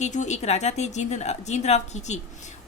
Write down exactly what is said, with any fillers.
कि जो एक राजा थे जिंद जिंद राव खींची,